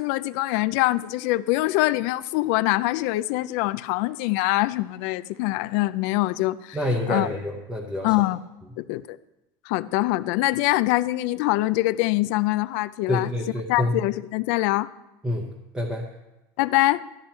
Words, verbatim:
侏罗纪公园这样子，就是不用说里面复活，哪怕是有一些这种场景啊什么的也去看看，那没有就那应该没有、嗯、那比较少。嗯，对对对，好的好的，那今天很开心跟你讨论这个电影相关的话题了，希望下次有时间再聊。嗯，拜拜。拜拜。